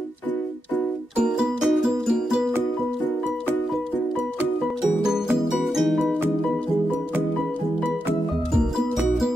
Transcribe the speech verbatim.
(no speech)